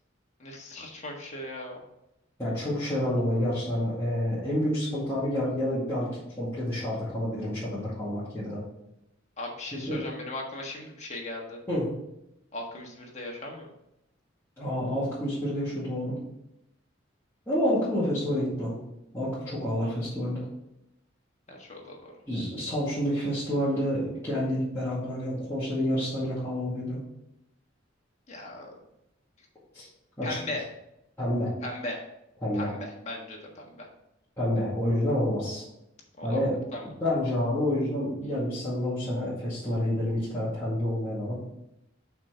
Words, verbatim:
Ne saçma bir şey ya. Yani çok şeyler dolayı gerçekten e, en büyük sıkıntı abi gel gene belki komple dışarıda kalabilirim çadırda kalmak yerine. Abi bir şey Çünkü söyleyeceğim. Benim aklıma şimdi bir şey geldi. hı, Halkım İzmir'de yaşamıyor mu? aa, Halkım İzmir'de yaşıyor doğru. Ama Halkım'la festivale gitmem. Halkım çok ağır Ah, festivalde. gerçi o da doğru. Biz Samsun'daki festivalde geldiydik beraber. Yani konserin yarısına bile kalmadıydı. Ya Açık. pembe. Pembe. Pembe. Pembe. Pembe. Bence de pembe. Pembe. O yüzden olmaz. Hani Olabilir. Tamam. bence abi o yüzden gel biz seninle bu sene festivale gidelim. İki tane pembe olmaya devam.